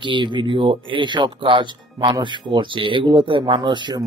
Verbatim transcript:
কি ভিডিও এইসব কাজ মানুষ করছে, এগুলোতে মানুষ